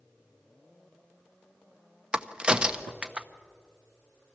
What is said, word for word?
(no speech)